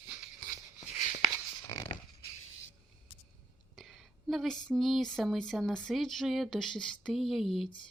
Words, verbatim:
Навесні самиця насиджує до шести яєць.